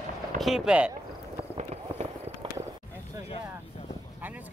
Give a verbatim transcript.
Keep it. Yeah. I'm just